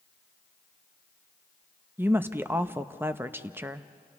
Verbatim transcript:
You must be awful clever, teacher.